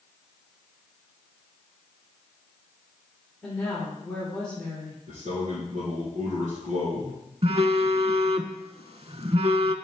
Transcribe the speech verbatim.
The Sullivan little odorous globe.